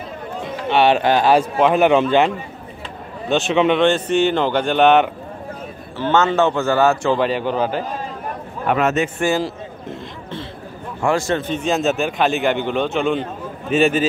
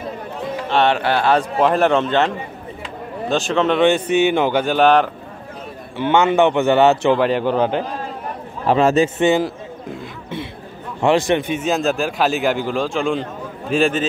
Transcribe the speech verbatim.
আর আজ পহেলা রমজান। দর্শক আমরা রয়েছি নওগাঁ জেলার মান্দা উপজেলা চৌবাড়িয়া গরুহাটে। আপনারা দেখছেন হলস্টেইন ফ্রিজিয়ান জাতের খালি গাভীগুলো। চলুন ধীরে ধীরে